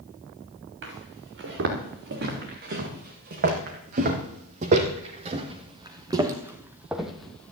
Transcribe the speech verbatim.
(no speech)